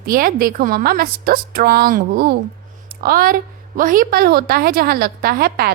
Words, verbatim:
ये देखो मम्मा मैं तो स्ट्रांग हूँ। और वही पल होता है जहाँ लगता है पैर